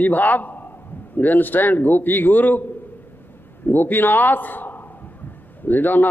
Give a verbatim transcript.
Bhav, you understand? Gopi Guru, Gopinath, they don't know.